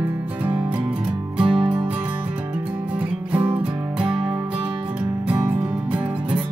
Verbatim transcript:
(no speech)